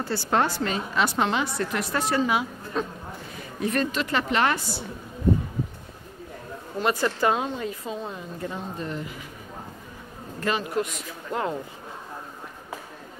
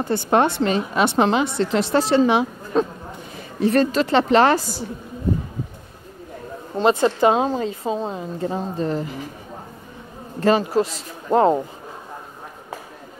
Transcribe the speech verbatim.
Espace, mais en ce moment, c'est un stationnement. Ils vident toute la place. Au mois de septembre, ils font une grande, grande course. Wow!